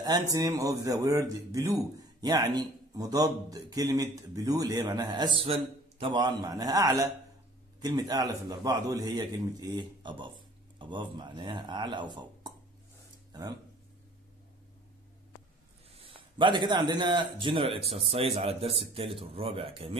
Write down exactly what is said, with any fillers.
Antonym of the word below يعني مضاد كلمة below اللي هي معناها أسفل، طبعا معناها أعلى. كلمة أعلى في الأربعة دول هي كلمة إيه؟ above. above معناها أعلى أو فوق. تمام؟ بعد كده عندنا general exercise على الدرس الثالث والرابع كامل.